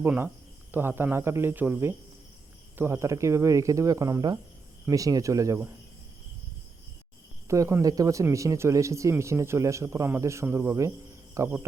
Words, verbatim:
না, তো হাতা না কাটলেই চলবে। তো হাতাটাকে এভাবে রেখে দেবো। এখন আমরা মেশিনে চলে যাব। তো এখন দেখতে পাচ্ছেন মেশিনে চলে এসেছি। মেশিনে চলে আসার পর আমাদের সুন্দরভাবে কাপড়টা